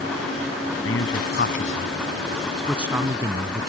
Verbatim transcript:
The engines crashed into each other, switched on the dimmer with